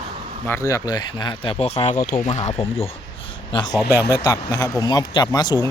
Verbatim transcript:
มาเลือกเลยนะฮะแต่พ่อค้าก็โทรมาหาผมอยู่นะขอแบ่งไปตัดนะครับผมเอาจับมาสูง